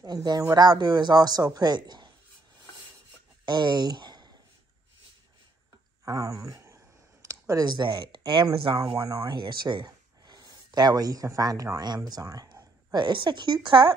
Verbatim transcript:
And then what I'll do is also put a, um, what is that? Amazon one on here too. That way you can find it on Amazon. But it's a cute cup.